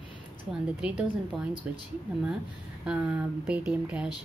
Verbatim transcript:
so அந்த three thousand points வச்சு நம்ம பேடிஎம் கேஷ்